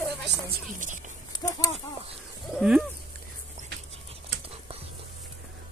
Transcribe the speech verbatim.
Hmm?